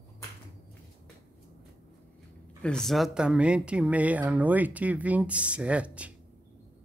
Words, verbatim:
Exatamente meia-noite e vinte e sete.